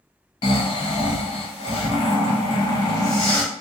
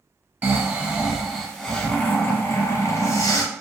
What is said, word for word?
(no speech)